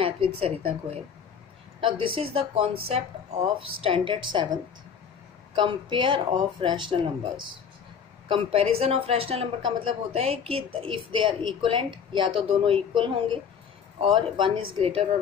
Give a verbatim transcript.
Math with Sarita Goyal. Now this is the concept of standard seventh, compare of rational numbers. Comparison of rational number का मतलब होता है कि if they are equivalent, या तो दोनों equal होंगे और one is greater और